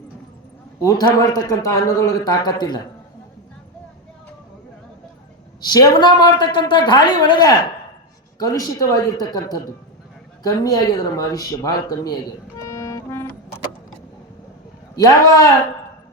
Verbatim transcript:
ಊಟ ಮಾಡ್ತಕ್ಕಂಥ ಅನ್ನದೊಳಗೆ ತಾಕತ್ತಿಲ್ಲ. ಸೇವನ ಮಾಡ್ತಕ್ಕಂಥ ಗಾಳಿ ಒಳಗೆ ಕಲುಷಿತವಾಗಿರ್ತಕ್ಕಂಥದ್ದು ಕಮ್ಮಿ ಆಗ್ಯದ. ನಮ್ಮ ಆಯುಷ್ಯ ಭಾಳ ಕಮ್ಮಿ ಆಗ್ಯದ. ಯಾವ